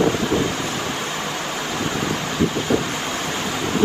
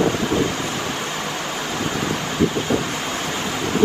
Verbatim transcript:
(no speech)